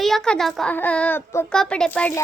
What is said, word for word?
या कदा कपडे पडले